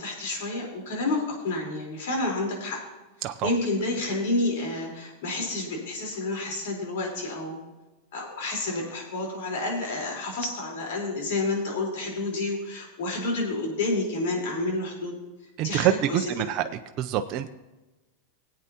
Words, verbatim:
ارتحت شوية وكلامك أقنعني، يعني فعلًا عندك حق. تحت أمرِك. يمكن ده يخلّيني آآ ما أحسّش بالإحساس اللي أنا حاسّاه دلوقتي أو أو حاسّة بالإحباط، وعلى الأقل آآ حافظت على الأقل زي ما أنت قُلت حدودي و وحدود اللي قُدّامي كمان أعمل له حدود، دي أنتِ حاجة خدتِ كويسة جزء من جدًا. حقِّك، بالضبط. أنتِ